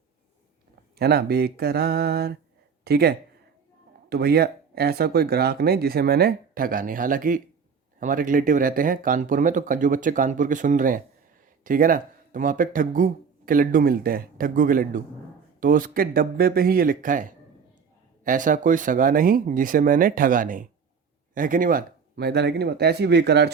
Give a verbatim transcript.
है ना, बेकरार। ठीक है, तो भैया ऐसा कोई ग्राहक नहीं जिसे मैंने ठगा नहीं। हालांकि हमारे रिलेटिव रहते हैं कानपुर में, तो जो बच्चे कानपुर के सुन रहे हैं, ठीक है ना, तो वहाँ पे ठग्गू के लड्डू मिलते हैं, ठग्गू के लड्डू, तो उसके डब्बे पे ही ये लिखा है, ऐसा कोई सगा नहीं जिसे मैंने ठगा नहीं। है कि नहीं बात, मैदान है कि नहीं बात। ऐसी बेकरार